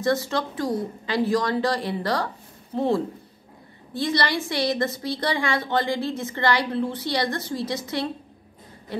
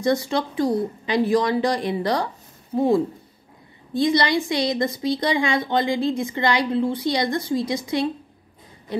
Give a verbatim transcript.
just of two and yonder in the moon. These lines say the speaker has already described Lucy as the sweetest thing